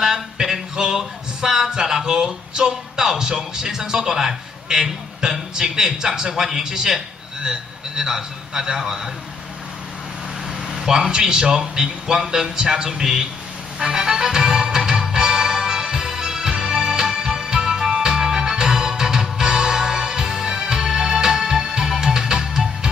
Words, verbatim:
咱编号三十六号钟道雄先生所带来演等景烈，掌声欢迎，谢谢。是文杰老师，大家晚安。黄俊雄、林光灯，请准备。